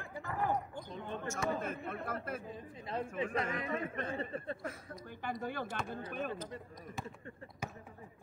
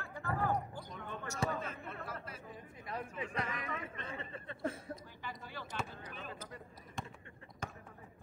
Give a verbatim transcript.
May tando yun, gagano pa yun.